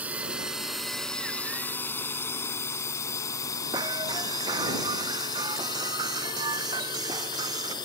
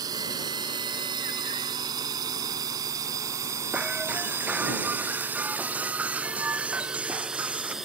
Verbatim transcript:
(no speech)